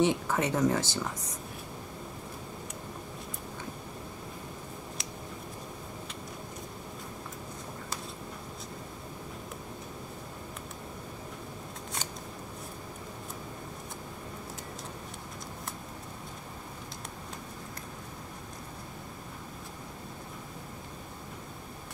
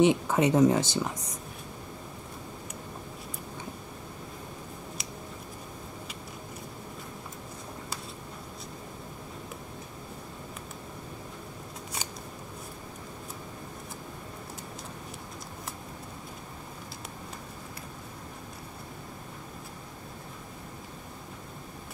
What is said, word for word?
に仮止めをします。